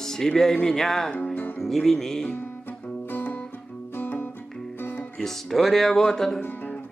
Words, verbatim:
себя и меня не вини. История вот она,